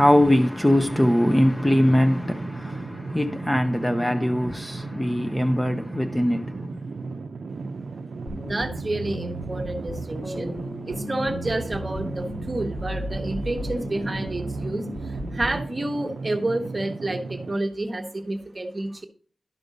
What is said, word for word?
how we choose to implement it and the values we embed within it. That's really important distinction. It's not just about the tool, but the intentions behind its use. Have you ever felt like technology has significantly changed?